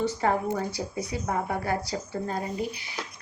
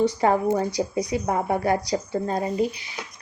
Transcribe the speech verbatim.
చూస్తావు అని చెప్పేసి బాబా గారు చెప్తున్నారండి.